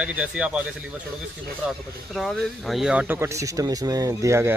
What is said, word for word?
कि जैसे आप आगे से लीवर छोड़ोगे इसकी मोटर ऑटो कट। हाँ, ये ऑटो कट सिस्टम इसमें दिया गया।